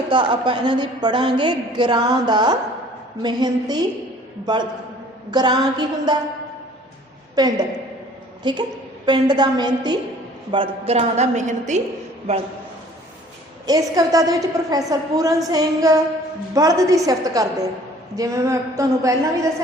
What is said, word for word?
ਤਾਂ ਆਪਾਂ ਇਹਨਾਂ ਦੀ ਪੜਾਂਗੇ ਗਰਾਂ ਦਾ ਮਿਹਨਤੀ ਬਲ। ਗਰਾਂ ਕੀ ਹੁੰਦਾ? ਪਿੰਡ। ਠੀਕ ਹੈ, ਪਿੰਡ ਦਾ ਮਿਹਨਤੀ ਬਲਦ, ਗਰਾਂ ਦਾ ਮਿਹਨਤੀ ਬਲਦ। ਇਸ ਕਵਿਤਾ ਦੇ ਵਿੱਚ ਪ੍ਰੋਫੈਸਰ ਪੂਰਨ ਸਿੰਘ ਬਲਦ ਦੀ ਸਿਫਤ ਕਰਦੇ, ਜਿਵੇਂ ਮੈਂ ਤੁਹਾਨੂੰ ਪਹਿਲਾਂ ਵੀ ਦੱਸਿਆ